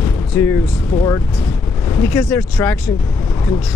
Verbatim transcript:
to sport because there's traction control.